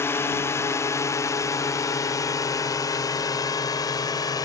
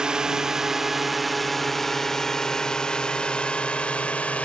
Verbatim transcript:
(no speech)